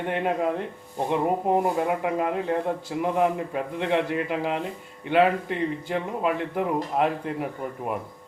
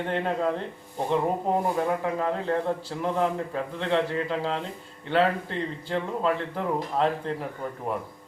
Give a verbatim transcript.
ఏదైనా కానీ ఒక రూపంలో వెళ్ళటం కానీ లేదా చిన్నదాన్ని పెద్దదిగా చేయటం కానీ ఇలాంటి విద్యల్లో వాళ్ళిద్దరూ ఆరితేరినటువంటి వాడు.